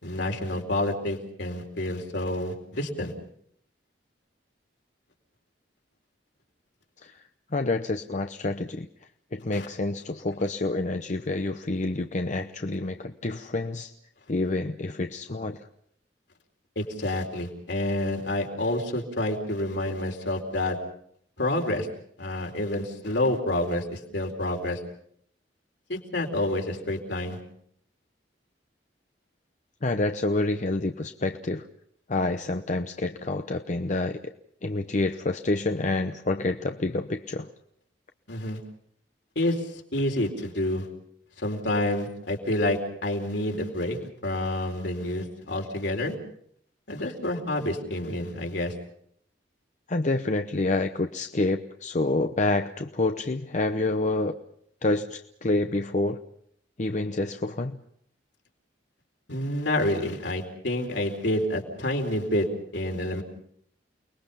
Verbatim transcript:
National politics can feel so distant. Ah, that's a smart strategy. It makes sense to focus your energy where you feel you can actually make a difference, even if it's small. Exactly. And I also try to remind myself that progress, uh, even slow progress, is still progress. It's not always a straight line. Ah, that's a very healthy perspective. I sometimes get caught up in the immediate frustration and forget the bigger picture. Mhm. It's easy to do. Sometimes I feel like I need a break from the news altogether. And that's where hobbies came in, I guess. And definitely I could escape. So back to poetry. Have you ever touched clay before, even just for fun? Not really. I think I did a tiny bit in ele-